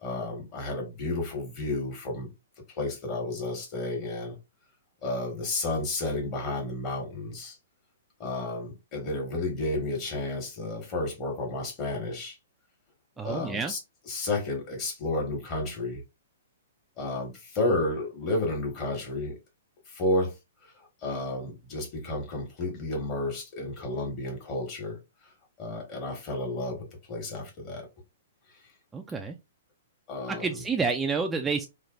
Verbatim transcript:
Um, I had a beautiful view from the place that I was uh, staying in, uh, the sun setting behind the mountains. Um, and then it really gave me a chance to first work on my Spanish, Oh, um, yeah? s- second, explore a new country, um, third, live in a new country, fourth, um, just become completely immersed in Colombian culture. Uh, and I fell in love with the place after that. Okay. I could see Um, that, you know, that they